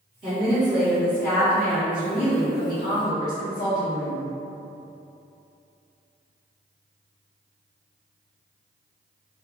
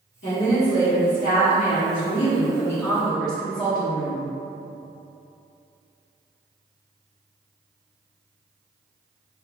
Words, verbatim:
Ten minutes later, the staffed man was reeling from the onlookers' consulting room.